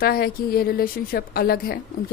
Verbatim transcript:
लगता है कि ये रिलेशनशिप अलग है, उनके